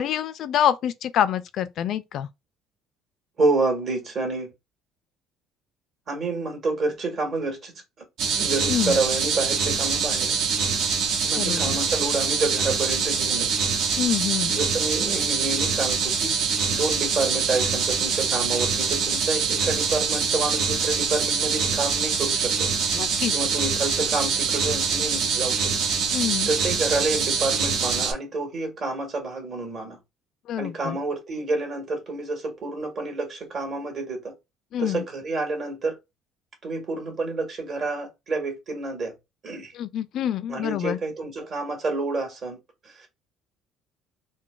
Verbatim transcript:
घरी येऊन सुद्धा ऑफिसची कामच करता, नाही का? हो, अगदीच आणि आम्ही म्हणतो घरची कामं घरचीच घरीच हं. करावी आणि बाहेरची कामं बाहेर. म्हणजे बरोबर. कामाचा लोड आम्ही त्या घरापर्यंत घेऊ नये. हं, हं. जसं मी नेहमी नेहमी सांगतो, की दोन डिपार्टमेंट आहेत समजा तुमच्या कामावरती, तर तुमच्या एका डिपार्टमेंटचा माणूस दुसऱ्या डिपार्टमेंटमध्ये काम नाही करू शकत किंवा नक्कीच. तो इथालचं काम तिकडं नाही जाऊ शकत. हं. तसंही घराला एक डिपार्टमेंट माना आणि तोही एक कामाचा भाग म्हणून माना. आणि बरोबर. कामावरती गेल्यानंतर तुम्ही जसं पूर्णपणे लक्ष कामामध्ये देता, हं. तसं घरी आल्यानंतर तुम्ही पूर्णपणे लक्ष घरातल्या व्यक्तींना द्या. हं, हं, हं. आणि जे बरोबर. काही तुमचं कामाचा लोड असन